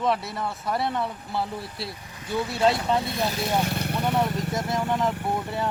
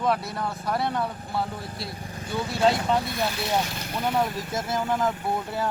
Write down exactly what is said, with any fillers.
ਤੁਹਾਡੇ ਨਾਲ ਸਾਰਿਆਂ ਨਾਲ ਮੰਨ ਲਓ ਇੱਥੇ ਜੋ ਵੀ ਰਾਹੀ ਪਾਂਧੀ ਜਾਂਦੇ ਆ ਉਹਨਾਂ ਨਾਲ ਵਿਚਰ ਰਹੇ ਆ, ਉਹਨਾਂ ਨਾਲ ਬੋਲ ਰਹੇ ਆ।